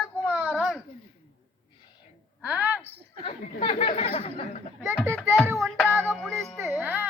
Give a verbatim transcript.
குமாரன் எட்டு தேர் ஒன்றாக முடித்து